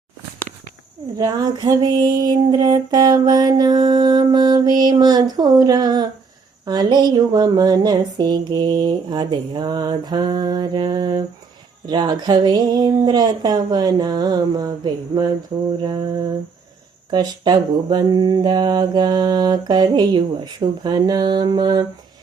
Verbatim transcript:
ರಾಘವೇಂದ್ರ ತವ ನಾಮವೇ ಮಧುರ, ಅಲೆಯುವ ಮನಸ್ಸಿಗೆ ಅದೇ ಆಧಾರ. ರಾಘವೇಂದ್ರ ತವ ನಾಮವೇ ಮಧುರ, ಕಷ್ಟವು ಬಂದಾಗ ಕರೆಯುವ ಶುಭನಾಮ,